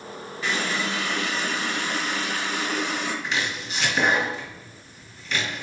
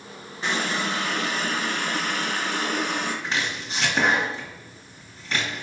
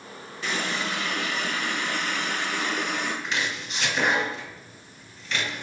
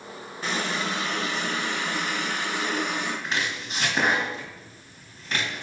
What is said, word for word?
(no speech)